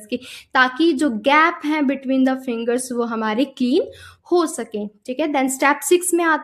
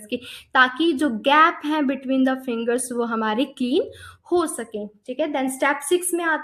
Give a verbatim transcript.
की, ताकि जो गैप है बिटवीन द फिंगर्स वो हमारे क्लीन हो सके। ठीक है, देन स्टेप सिक्स में आते